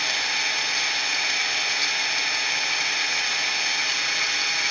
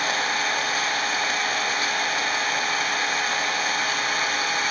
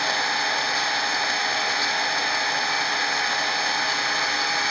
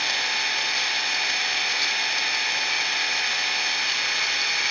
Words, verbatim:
(no speech)